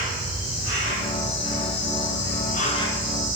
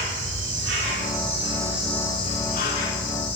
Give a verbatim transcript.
(no speech)